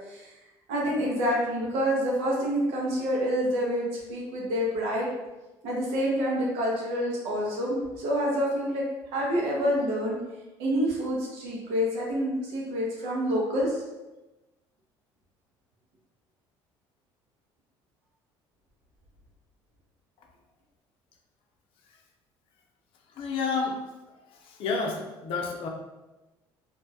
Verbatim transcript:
I think exactly because the first thing that comes here is they will speak with their pride, at the same time the culturals also. So as of you, like, have you ever learned any food secrets? I think secrets from locals. Yeah, yes, that's